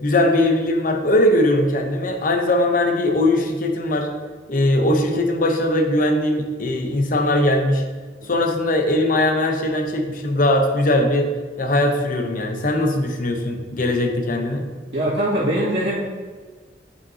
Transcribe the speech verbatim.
Güzel bir evliliğim var. Öyle görüyorum kendimi. Aynı zamanda hani bir oyun şirketim var. Ee, o şirketin başına da güvendiğim e, insanlar gelmiş. Sonrasında elim ayağımı her şeyden çekmişim. Rahat, güzel bir e, hayat sürüyorum yani. Sen nasıl düşünüyorsun gelecekte kendini? Ya kanka benim de hep